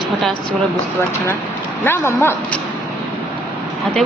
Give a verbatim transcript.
ছটা আসছে বলে বুঝতে পারছো না। না মাম্মা হাতে